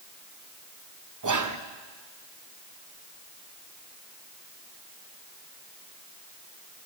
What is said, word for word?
Wow.